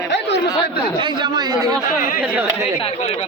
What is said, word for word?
এই জামাই